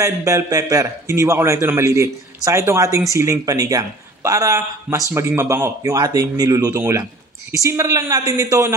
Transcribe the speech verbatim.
red bell pepper. Hiniwa ko lang ito na maliliit. Saka itong ating siling panigang para mas maging mabango yung ating nilulutong ulam. Isimmer lang natin ito ng